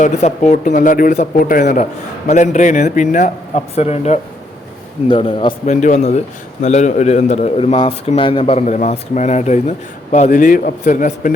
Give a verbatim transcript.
ഒരു സപ്പോർട്ട് നല്ല അടിപൊളി സപ്പോർട്ട് ആയിരുന്നുണ്ടോ, നല്ല എൻട്രി ആയിരുന്നു. പിന്നെ അപ്സരേൻ്റെ എന്താണ് ഹസ്ബൻഡ് വന്നത് നല്ലൊരു ഒരു എന്താണ് ഒരു മാസ്ക് മാൻ, ഞാൻ പറഞ്ഞില്ലേ മാസ്ക് മാനായിട്ടായിരുന്നു. അപ്പോൾ അതിൽ അപ്സരൻ്റെ ഹസ്ബൻഡ്